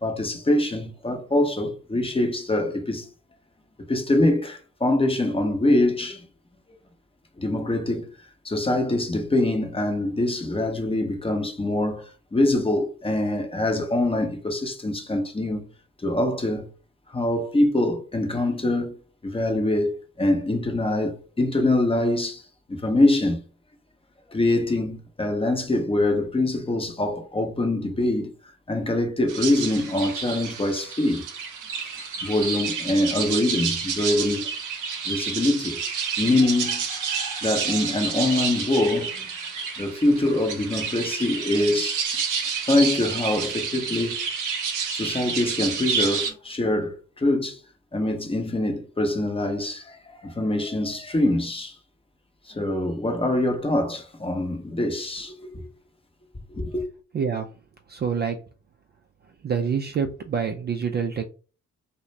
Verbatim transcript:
participation, but also reshapes the epis- epistemic foundation on which democratic societies depend, and this gradually becomes more visible uh, as online ecosystems continue to alter how people encounter, evaluate, and internal, internalize information, creating a landscape where the principles of open debate and collective reasoning are challenged by speed, volume, and algorithm driven visibility, meaning that in an online world, the future of democracy is tied to how effectively societies can preserve shared truths amidst infinite personalized information streams. So, what are your thoughts on this? Yeah, so like the reshaped by digital tech